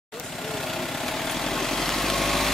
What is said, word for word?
(no speech)